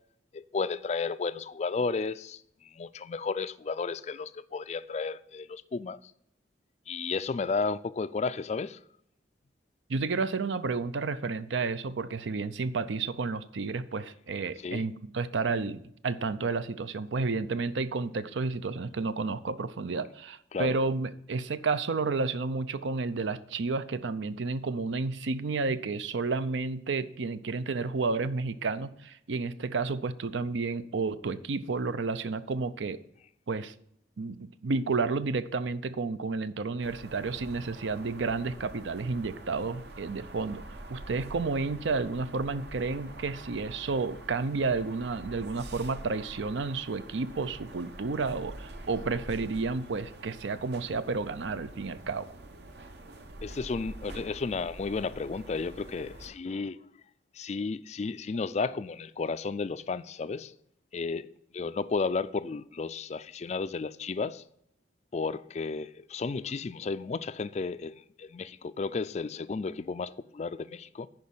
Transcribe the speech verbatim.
eh, puede traer buenos jugadores, mucho mejores jugadores que los que podrían traer eh, los Pumas, y eso me da un poco de coraje, ¿sabes? Yo te quiero hacer una pregunta referente a eso, porque si bien simpatizo con los Tigres, pues eh, e Sí, intento estar al, al tanto de la situación, pues evidentemente hay contextos y situaciones que no conozco a profundidad. claro. Pero me- ese caso lo relaciono mucho con el de las Chivas, que también tienen como una insignia de que solamente tienen, quieren tener jugadores mexicanos, y en este caso, pues tú también o tu equipo lo relaciona como que, pues vincularlos directamente con, con el entorno universitario sin necesidad de grandes capitales inyectados eh, de fondo. ¿Ustedes como hincha de alguna forma creen que si eso cambia de alguna, de alguna forma traicionan su equipo, su cultura o, o preferirían pues que sea como sea pero ganar al fin y al cabo? Esta es un, es una muy buena pregunta. Yo creo que sí, sí, sí, sí nos da como en el corazón de los fans, ¿sabes? Eh, yo no puedo hablar por los aficionados de las Chivas, porque son muchísimos, hay mucha gente en, en México. Creo que es el segundo equipo más popular de México.